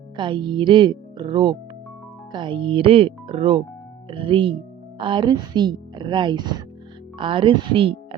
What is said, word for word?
கயிறு rope, கயிறு rope. ரி அரிசி rice, அரிசி